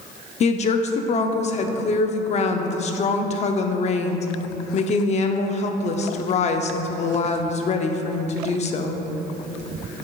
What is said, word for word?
He had jerked the bronco's head clear of the ground with a strong tug on the reins, making the animal helpless to rise until the lad was ready for him to do so.